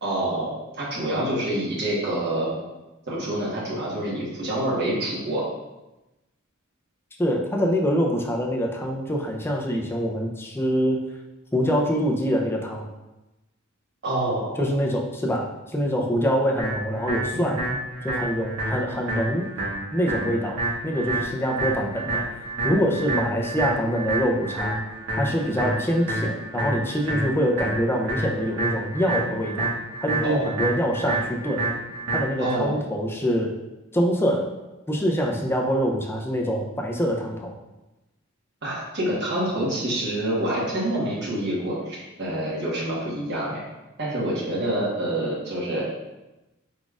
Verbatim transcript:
哦，它主要就是以这个怎么说呢？它主要就是以福香味儿为主。是它的那个肉骨茶的那个汤就很像是以前我们吃胡椒猪肚鸡的那个汤，哦，就是那种是吧？是那种胡椒味很浓，然后有蒜，就很浓很很浓那种味道，那个就是新加坡版本的。如果是马来西亚版本的肉骨茶，它是比较偏甜，然后你吃进去会有感觉到明显的有那种药的味道，它就是用很多哦药膳去炖，它的那个汤哦头是棕色的，不是像新加坡肉骨茶是那种白色的汤头。啊，这个汤头其实我还真的没注意过，呃，有什么不一样哎。但是我觉得，呃，就是